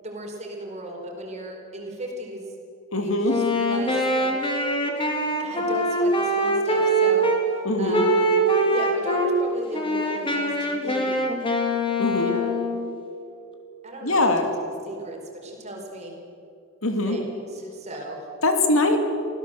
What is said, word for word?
the worst thing in the world, but when you're in the fifties, you just Mhm. realize, like, "God, don't sweat the small stuff." So, Mhm. um, yeah, my daughter's probably the only one who has TP. Mhm. And I don't know if she Yeah. tells me secrets, but she tells me Mhm. things, so That's ni